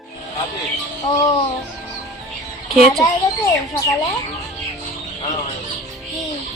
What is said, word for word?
ও খেয়েছো সকালে?